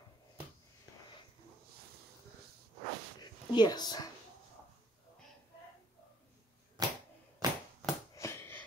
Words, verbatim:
Yes.